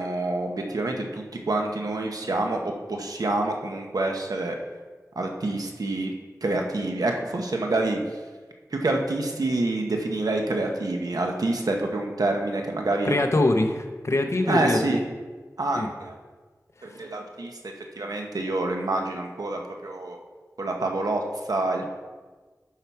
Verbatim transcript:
obiettivamente tutti quanti noi siamo o possiamo comunque essere artisti creativi. Ecco, forse magari più che artisti definirei creativi. Artista è proprio un termine che magari... Creatori, creativi. Eh sì, anche. Perché l'artista effettivamente io lo immagino ancora proprio con la tavolozza, il